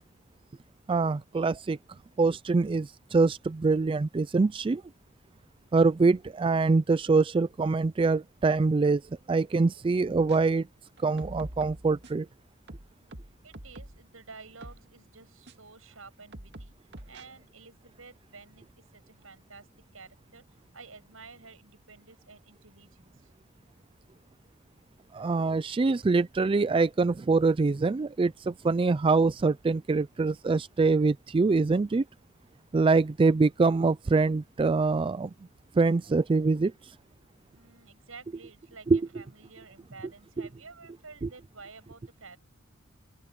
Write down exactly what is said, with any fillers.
Ah, classic. Austin is just brilliant, isn't she? Her wit and the social commentary are timeless. I can see why it's com- a comfort read. It is, the dialogues is just so sharp and witty, and Elizabeth Bennet is such a fantastic character. I admire her independence and intelligence. Uh, she is literally icon for a reason. It's funny how certain characters uh, stay with you, isn't it? Like they become a friend, uh, friends revisits. Mm, exactly, it's like a familiar imbalance. Have you ever felt that way about a character?